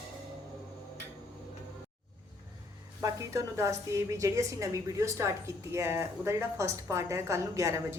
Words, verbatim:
बाकी ਤੁਹਾਨੂੰ ਦੱਸ ਦਈਏ ਵੀ ਜਿਹੜੀ ਅਸੀਂ ਨਵੀਂ ਵੀਡੀਓ ਸਟਾਰਟ ਕੀਤੀ ਹੈ ਉਹਦਾ ਜਿਹੜਾ ਫਸਟ ਪਾਰਟ ਹੈ ਕੱਲ ਨੂੰ ਗਿਆਰਾਂ ਵਜੇ